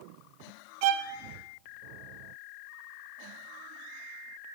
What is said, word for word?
(no speech)